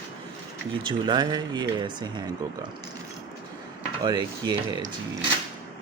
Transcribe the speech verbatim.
ये झूला है, ये ऐसे हैंग होगा। और एक ये है जी